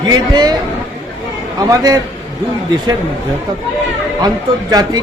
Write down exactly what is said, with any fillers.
বিয়েতে আমাদের দুই দেশের মধ্যে অর্থাৎ আন্তর্জাতিক